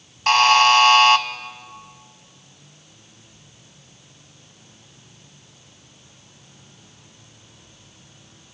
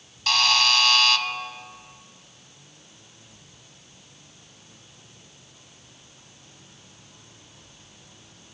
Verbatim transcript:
(no speech)